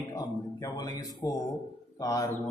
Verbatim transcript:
अम्ल, क्या बोलेंगे इसको, कार्बोनिक